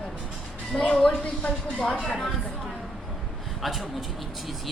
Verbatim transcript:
मैं old people को बहुत पसंद करती हूँ। अच्छा, मुझे एक चीज़